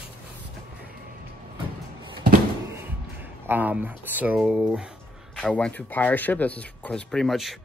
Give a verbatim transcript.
Um, so I went to Pirate Ship. This is because pretty much